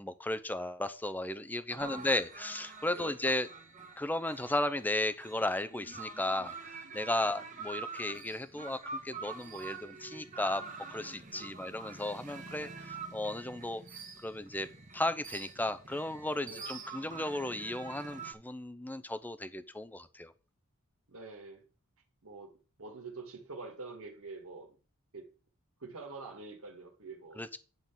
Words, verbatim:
뭐 "그럴 줄 알았어." 막 이러 이러긴 하는데 그래도 이제 그러면 저 사람이 내 그거를 알고 있으니까 내가 뭐 이렇게 얘기를 해도 "아 그게 너는 뭐 예를 들면 T니까 뭐 그럴 수 있지." 막 이러면서 하면 "그래 어 어느 정도 그러면 인제 파악이 되니까." 그런 거를 인제 좀 긍정적으로 이용하는 부분은 저도 되게 좋은 것 같아요. 네. 뭐 뭐든지 또 지표가 있다는 게 그게 뭐 이게 불편한 건 아니니깐요. 그게 뭐 그렇죠.